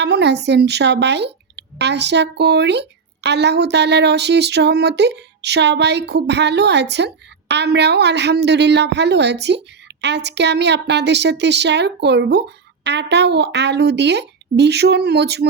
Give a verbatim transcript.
কেমন আছেন সবাই? আশা করি আল্লাহ তাআলার অশেষ রহমতে সবাই খুব ভালো আছেন। আমরাও আলহামদুলিল্লাহ ভালো আছি। আজকে আমি আপনাদের সাথে শেয়ার করব আটা ও আলু দিয়ে ভীষণ মুচমুচে